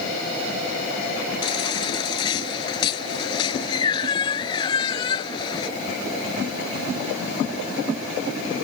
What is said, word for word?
(no speech)